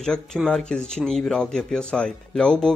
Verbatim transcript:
Tüm herkes için iyi bir altyapıya sahip. Lavabo